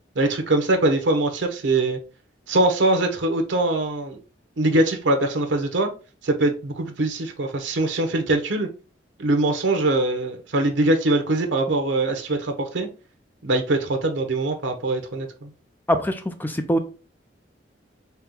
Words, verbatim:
Dans les trucs comme ça, quoi, des fois, mentir, c'est. Sans, sans être autant euh, négatif pour la personne en face de toi, ça peut être beaucoup plus positif, quoi. Enfin, si on, si on fait le calcul, le mensonge, euh, enfin, les dégâts qu'il va le causer par rapport euh, à ce qui va te rapporter, bah, il peut être rentable dans des moments par rapport à être honnête, quoi. Après, je trouve que c'est pas